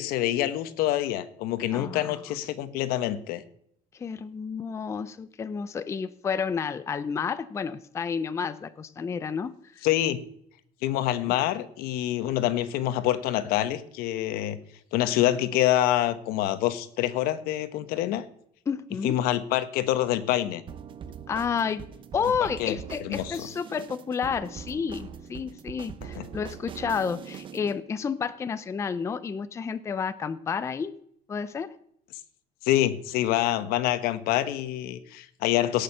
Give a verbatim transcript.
se veía luz todavía, como que nunca Ah, anochece completamente. qué hermoso, qué hermoso. ¿Y fueron al, al mar? Bueno, está ahí nomás, la costanera, ¿no? Sí, fuimos al mar y bueno, también fuimos a Puerto Natales, que es una ciudad que queda como a dos, tres horas de Punta Arenas, y Ujú. fuimos al Parque Torres del Paine, Ay, un oh, parque este, este es hermoso. súper popular, sí, sí, sí, lo he escuchado. Eh, es un parque nacional, ¿no? Y mucha gente va a acampar ahí, ¿puede ser? Sí, sí, va, van a acampar y hay hartos